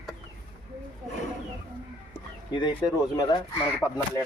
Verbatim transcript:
ఇదైతే రోజు మీద మనకి పద్నాలుగు